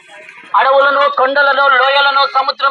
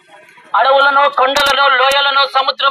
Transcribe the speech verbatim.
అడవులను, కొండలను, లోయలను, సముద్రం